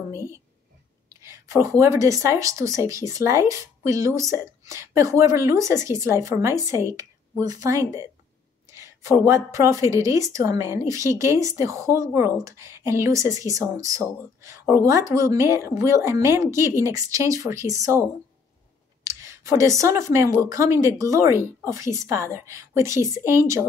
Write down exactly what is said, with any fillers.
me. For whoever desires to save his life will lose it, but whoever loses his life for my sake will find it. For what profit it is to a man if he gains the whole world and loses his own soul? Or what will, man, will a man give in exchange for his soul? For the Son of Man will come in the glory of his Father with his angels,